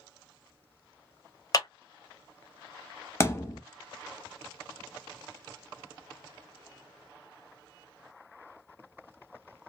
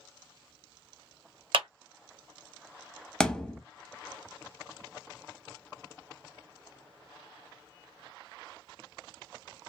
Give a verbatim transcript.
(no speech)